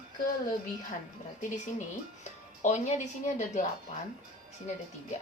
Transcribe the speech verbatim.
kelebihan. Berarti di sini O-nya di sini ada delapan, di sini ada tiga.